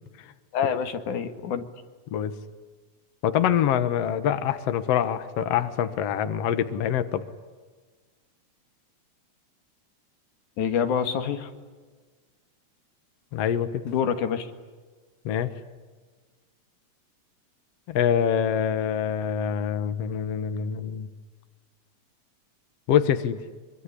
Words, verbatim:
لا يا باشا، فريق ودي. بس هو طبعا ما- لا، احسن بسرعه، احسن احسن في معالجه البيانات طبعا. إجابة صحيحة. ايوه كده. دورك يا باشا. ماشي. آه... بص يا سيدي،